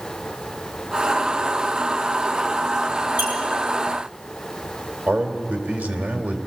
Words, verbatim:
Armed with these analogies,